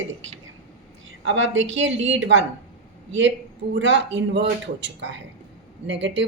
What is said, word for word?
देखिए, अब आप देखिए लीड वन ये पूरा इन्वर्ट हो चुका है, नेगेटिव